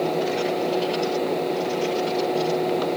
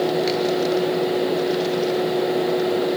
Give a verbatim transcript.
(no speech)